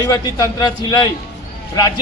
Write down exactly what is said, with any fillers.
વહીવટી તંત્રથી લઈ રાજ્ય